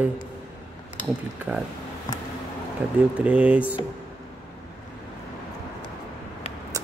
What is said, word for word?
Complicado. Cadê o trecho?